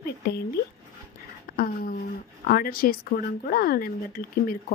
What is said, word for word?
పెట్టేయండి. ఆర్డర్ చేసుకోవడం కూడా ఆ నెంబర్కి మీరు